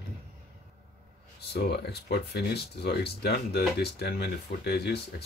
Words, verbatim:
So export finished. So it's done. The this ten minute footage is